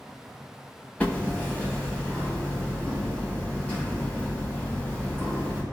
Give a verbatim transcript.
(no speech)